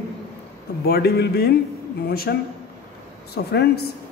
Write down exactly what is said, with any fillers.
the body will be in motion. So friends,